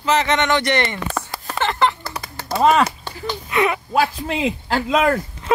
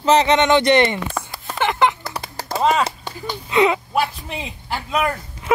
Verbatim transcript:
Makanan audience. Tama. Watch me and learn.